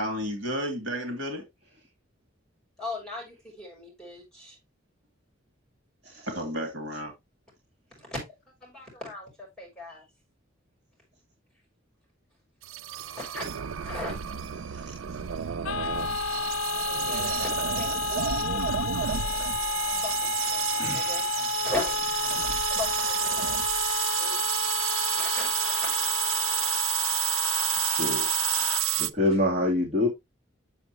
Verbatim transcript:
Alan, you good? You back in the building? Oh, now you can hear me, bitch. I come back around. Come back around with your fake ass. Depending on how you do.